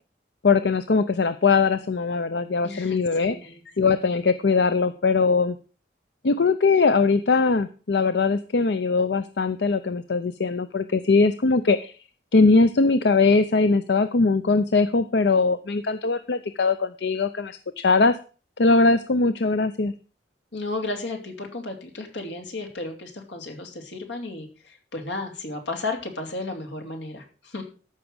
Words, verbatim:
porque no es como que se la pueda dar a su mamá, ¿verdad? Ya va a ser mi bebé Sí, y voy a tener que cuidarlo, pero yo creo que ahorita la verdad es que me ayudó bastante lo que me estás diciendo, porque sí es como que tenía esto en mi cabeza y necesitaba como un consejo, pero me encantó haber platicado contigo, que me escucharas. Te lo agradezco mucho, gracias. no, gracias a ti por compartir tu experiencia y espero que estos consejos te sirvan y pues nada, si va a pasar, que pase de la mejor manera.